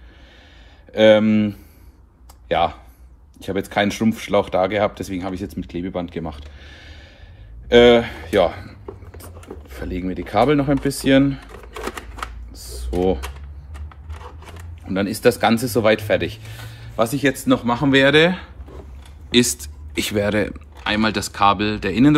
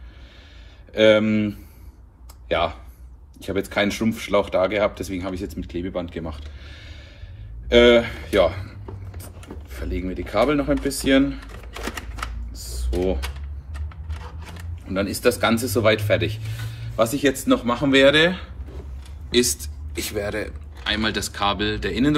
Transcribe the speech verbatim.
Ähm, ja, ich habe jetzt keinen Schrumpfschlauch da gehabt, deswegen habe ich es jetzt mit Klebeband gemacht. Äh, ja, verlegen wir die Kabel noch ein bisschen. So. Und dann ist das Ganze soweit fertig. Was ich jetzt noch machen werde, ist, ich werde einmal das Kabel der Innen